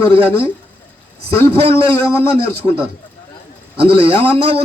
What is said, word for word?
కానీ సెల్ ఫోన్లో ఏమన్నా నేర్చుకుంటారు, అందులో ఏమన్నా